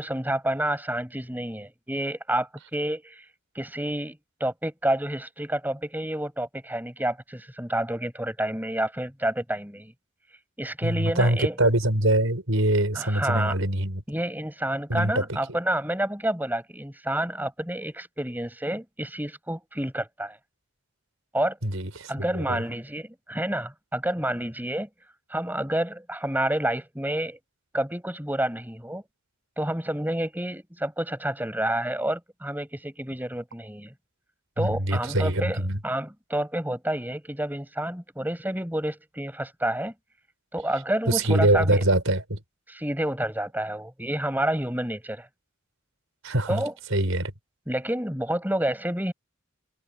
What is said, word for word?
समझा पाना आसान चीज़ नहीं है। ये आपके किसी टॉपिक का जो हिस्ट्री का टॉपिक है, ये वो टॉपिक है नहीं कि आप अच्छे से समझा दोगे थोड़े टाइम में या फिर ज़्यादा टाइम में ही। इसके हम्म, लिए मतलब ना हम एक कितना भी समझाए ये समझने हाँ, वाले नहीं है, ये इंसान का मेन ना टॉपिक ही। अपना मैंने आपको क्या बोला कि इंसान अपने एक्सपीरियंस से इस चीज़ को फ़ील करता है। और जी सही अगर बोल रहे मान हो। लीजिए है ना, अगर मान लीजिए हम अगर हमारे लाइफ में कभी कुछ बुरा नहीं हो, तो हम समझेंगे कि सब कुछ अच्छा चल रहा है और हमें किसी की भी ज़रूरत नहीं है। तो हम्म, ये तो आमतौर सही पे कहा तुमने। आम तौर पे होता ये है कि जब इंसान थोड़े से भी बुरी स्थिति में फँसता है, तो अगर तो वो सीधे थोड़ा-सा भी उधर जाता है फिर। सीधे उधर जाता है वो। ये हमारा ह्यूमन नेचर है। तो सही कह रहे लेकिन बहुत लोग ऐसे भी